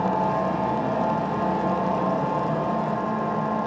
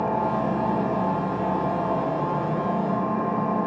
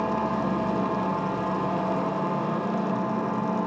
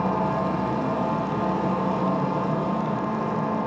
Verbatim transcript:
(no speech)